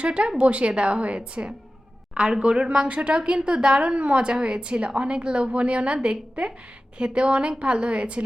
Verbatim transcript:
মাংসটা বসিয়ে দেওয়া হয়েছে। আর গরুর মাংসটাও কিন্তু দারুণ মজা হয়েছিল, অনেক লোভনীয় না দেখতে, খেতেও অনেক ভালো হয়েছিল।